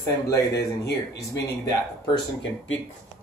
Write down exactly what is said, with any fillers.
same blade as in here. Is meaning that the person can pick